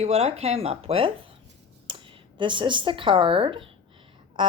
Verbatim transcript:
What I came up with. This is the card.